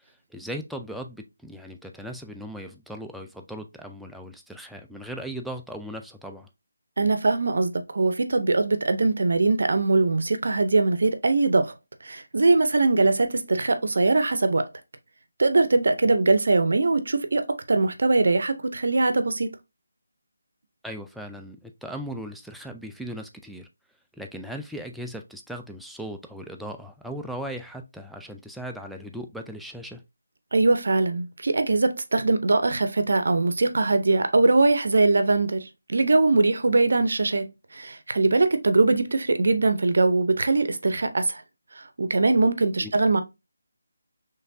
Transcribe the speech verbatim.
إزاي التطبيقات بت يعني بتتناسب إن هم يفضلوا أو يفضّلوا التأمُّل أو الاسترخاء من غير أي ضغط أو منافسة طبعًا؟ أنا فاهمة قصدك، هو في تطبيقات بتقدم تمارين تأمل وموسيقى هادية من غير أي ضغط، زي مثلا جلسات استرخاء قصيرة حسب وقتك. تقدر تبدأ كده بجلسة يومية وتشوف إيه أكتر محتوى يريحك وتخليه عادة بسيطة. أيوه فعلًا، التأمُّل والاسترخاء بيفيدوا ناس كتير، لكن هل في أجهزة بتستخدم الصوت أو الإضاءة أو الروايح حتى عشان تساعد على الهدوء بدل الشاشة؟ أيوة فعلا، في أجهزة بتستخدم إضاءة خافتة أو موسيقى هادية أو روايح زي اللافندر لجو مريح وبعيد عن الشاشات. خلي بالك التجربة دي بتفرق جدا في الجو وبتخلي الاسترخاء أسهل، وكمان ممكن تشتغل مع